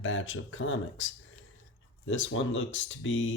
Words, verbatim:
batch of comics. This one looks to be